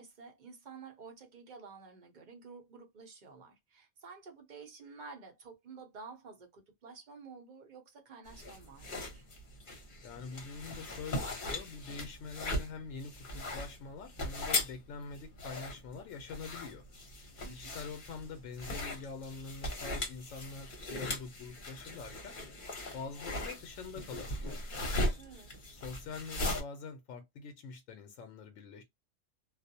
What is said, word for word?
ise insanlar ortak ilgi alanlarına göre grup gruplaşıyorlar. Sence bu değişimlerle toplumda daha fazla kutuplaşma mı olur yoksa kaynaşma mı olur? Yani bu durumda şöyle oluyor, bu değişmelerle hem yeni kutuplaşmalar hem de beklenmedik kaynaşmalar yaşanabiliyor. Dijital ortamda benzer ilgi alanlarına sahip insanlar bir arada gruplaşırlarken bazıları dışında kalabiliyor. Sosyal medya bazen farklı geçmişten insanları birleştiriyor.